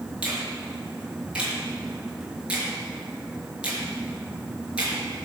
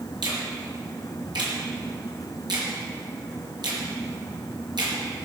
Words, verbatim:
(no speech)